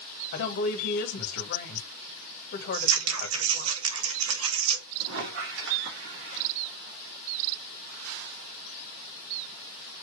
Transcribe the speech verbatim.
I don't believe he is Mister Brain, retorted the detective bluntly.